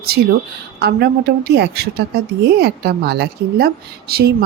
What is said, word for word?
ছিল আমরা মোটামুটি একশো টাকা দিয়ে একটা মালা কিনলাম। সেই